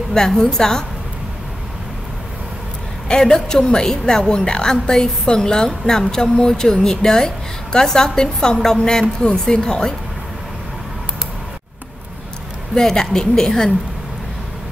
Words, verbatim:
và hướng gió. Eo đất Trung Mỹ và quần đảo Anti phần lớn nằm trong môi trường nhiệt đới, có gió tuyến phong đông nam thường xuyên thổi. Về đặc điểm địa hình,